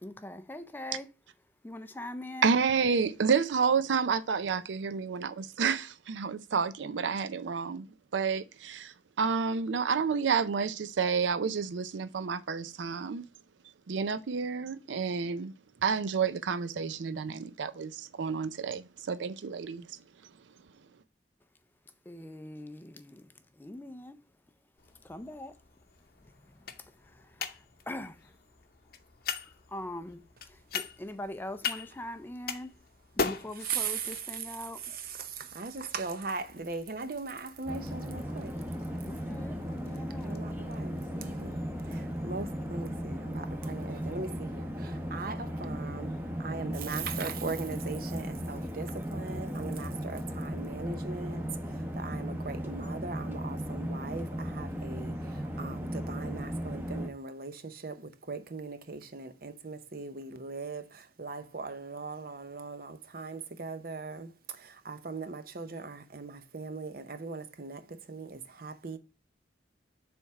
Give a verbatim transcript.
Okay. Hey, Kay. You want to chime in? Hey, this whole time I thought y'all could hear me when I was when I was talking, but I had it wrong. But um, no, I don't really have much to say. I was just listening for my first time being up here, and I enjoyed the conversation and dynamic that was going on today. So thank you, ladies. Hey, amen. Come back. um, anybody else want to chime in before we close this thing out? I just feel hot today. Can I do my affirmations real quick? Most things about the pregnancy. Let me see. I affirm I am the master of organization and self-discipline. I'm the master of time management. That I am a great mother. I'm an awesome wife. I have a um, divine masculine feminine relationship with great communication and intimacy. We live life for a long, long, long, long time together. I affirm that my children are and my family and everyone that's connected to me is happy,